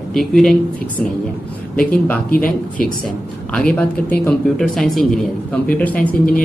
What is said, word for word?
TQ rank fix नहीं है, लेकिन बाकी रैंक फिक्स है। आगे बात करते हैं computer science engineering. Computer science engineering